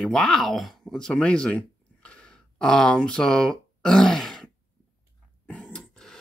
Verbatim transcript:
Wow, that's amazing. Um, so, uh,